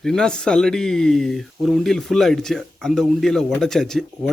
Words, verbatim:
Rinas already ஒரு உண்டியல் ஃபுல்லாகிடுச்சு, அந்த உண்டியலை உடச்சாச்சு.